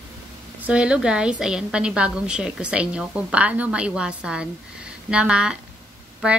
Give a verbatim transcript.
So, hello guys. Ayan, panibagong share ko sa inyo kung paano maiwasan na ma